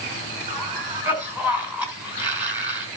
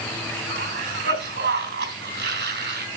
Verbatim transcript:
(no speech)